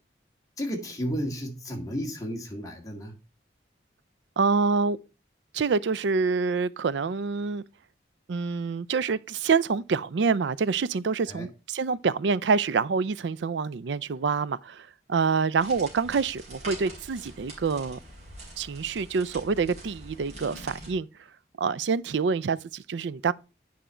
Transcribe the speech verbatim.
这个提问是怎么一层一层来的呢？呃，这个就是可能，嗯，就是先从表面嘛，这个事情都是从哎。先从表面开始，然后一层一层往里面去挖嘛。呃，然后我刚开始我会对自己的一个情绪，就所谓的一个第一的一个反应，呃，先提问一下自己，就是你当